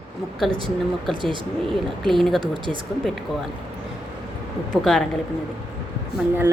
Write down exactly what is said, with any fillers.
ముక్కలు చిన్న ముక్కలు చేసినవి ఇలా క్లీన్గా తూర్చేసుకొని పెట్టుకోవాలి. ఉప్పు కారం కలిపినది. మళ్ళీ